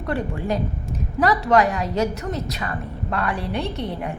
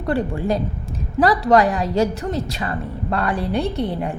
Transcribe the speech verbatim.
করে বললেন, না ত্বয়া ইয়দ্ধুমিচ্ছামি বালেনৈকেন